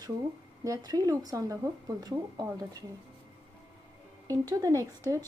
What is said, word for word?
through. There are three loops on the hook. Pull through all the three. Into the next stitch,